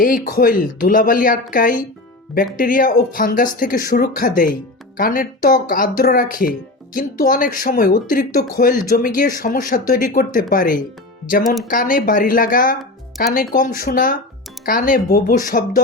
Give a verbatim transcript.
এই খৈল ধুলাবালি আটকায়, ব্যাকটেরিয়া ও ফাঙ্গাস থেকে সুরক্ষা দেয়, কানের ত্বক আর্দ্র রাখে। কিন্তু অনেক সময় অতিরিক্ত খৈল জমে গিয়ে সমস্যা তৈরি করতে পারে, যেমন কানে বাড়ি লাগা, কানে কম শোনা, কানে বো বো শব্দ,